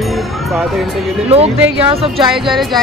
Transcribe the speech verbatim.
आधे घंटे के लिए लोग देख यहाँ सब जाए जा रहे जाए